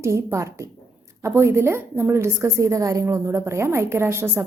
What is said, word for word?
Tea party. അപ്പോൾ ഇതിൽ നമ്മൾ ഡിസ്കസ് ചെയ്ത കാര്യങ്ങൾ ഒന്നുകൂടെ പറയാം. ഐക്യരാഷ്ട്രസഭ